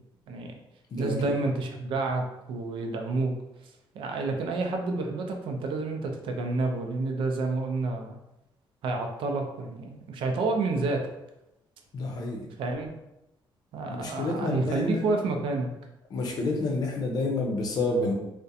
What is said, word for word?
يعني الناس دايما تشجعك ويدعموك. يعني لكن أي حد بيحبطك فأنت لازم أنت تتجنبه، لأن ده زي ما قلنا هيعطلك، يعني مش هيطور من ذاتك. ده حقيقي. فاهم؟ آه، مشكلتنا ان هيخليك دايما واقف مكانك. مشكلتنا ان احنا دايما بسبب